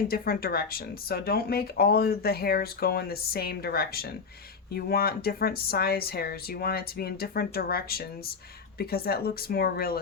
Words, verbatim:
in different directions. So don't make all of the hairs go in the same direction. You want different size hairs. You want it to be in different directions because that looks more realistic.